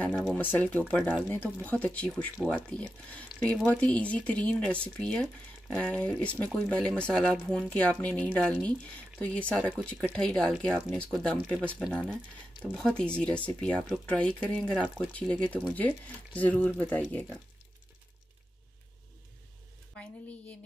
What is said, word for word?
ना वो मसल के ऊपर डाल दें तो बहुत अच्छी खुशबू आती है। तो ये बहुत ही इजी तरीन रेसिपी है, इसमें कोई पहले मसाला भून के आपने नहीं डालनी, तो ये सारा कुछ इकट्ठा ही डाल के आपने इसको दम पे बस बनाना है। तो बहुत इजी रेसिपी है, आप लोग ट्राई करें। अगर आपको अच्छी लगे तो मुझे ज़रूर बताइएगा। फाइनली ये